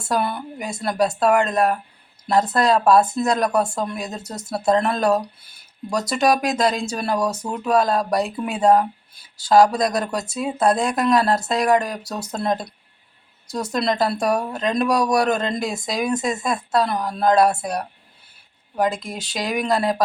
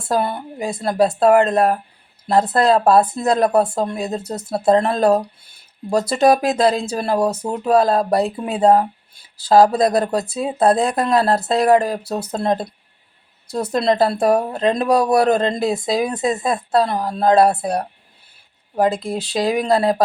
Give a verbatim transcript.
కోసం వేసిన బెస్తవాడిలా నరసయ్య పాసింజర్ల కోసం ఎదురు చూస్తున్న తరుణంలో బొచ్చుటోపీ ధరించి ఉన్న ఓ సూట్ వాలా బైక్ మీద షాపు దగ్గరకు వచ్చి తదేకంగా నరసయ్య గారి వైపు చూస్తున్నట్టు చూస్తుండటంతో రెండు బాబు గారు రండి, షేవింగ్ చేసేస్తాను అన్నాడు ఆశగా. వాడికి షేవింగ్ అనే